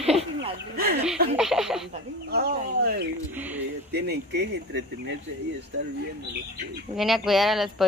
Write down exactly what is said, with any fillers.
Oh, tienen que entretenerse y estar viendo los pollos. Viene a cuidar a los pollos.